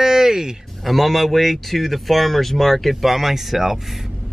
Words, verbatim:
Hey, I'm on my way to the farmer's market by myself.